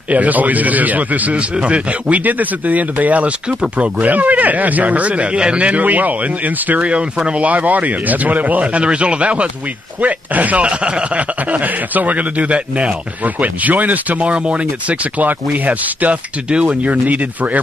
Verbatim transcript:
Yeah, this always is yeah. what this is. We did this at the end of the Alice Cooper program. Yeah, we did. Yes, I heard that. And heard then we well in, in stereo in front of a live audience. Yeah, that's what it was. And the result of that was we quit. So, so we're going to do that now. We're quitting. Join us tomorrow morning at six o'clock. We have stuff to do, and you're needed for every